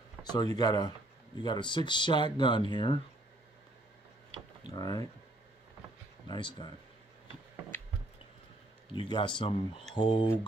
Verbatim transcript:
So you got a you got a six shot gun here. All right, nice gun. You got some Hogue